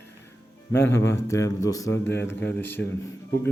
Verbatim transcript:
Merhaba değerli dostlar, değerli kardeşlerim. Bugün